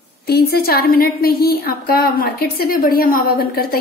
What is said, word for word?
तीन से चार मिनट में ही आपका मार्केट से भी बढ़िया मावा बनकर तैयार